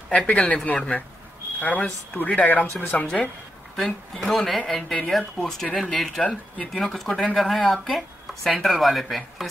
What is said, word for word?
Apical lymph node में। अगर हम इस टू डी डायग्राम से भी समझें तो इन तीनों ने एंटीरियर, पोस्टीरियर, लेटरल, ये तीनों किसको ड्रेन कर रहे हैं? आपके सेंट्रल वाले पे।